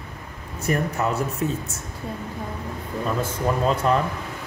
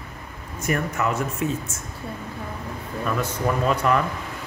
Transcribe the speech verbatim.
ten thousand feet. ten thousand feet. Now let's one more time.